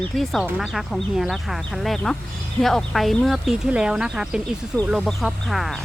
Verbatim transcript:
ที่สองนะคะของเฮียแล้วค่ะคันแรกเนาะเฮียออกไปเมื่อปีที่แล้วนะคะเป็น Isuzu Robocop ค่ะ